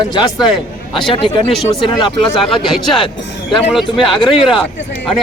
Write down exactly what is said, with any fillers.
जास्त आहे, अशा ठिकाणी शिवसेनेला आपल्याला जागा घ्यायच्या आहेत. त्यामुळे तुम्ही आग्रही राहा आणि